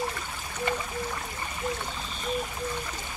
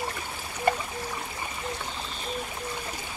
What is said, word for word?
(no speech)